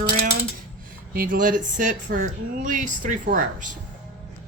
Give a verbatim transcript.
around. You need to let it sit for at least three, four hours.